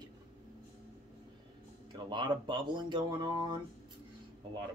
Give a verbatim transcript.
Got a lot of bubbling going on, a lot of